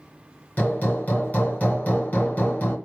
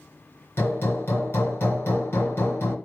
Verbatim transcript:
(no speech)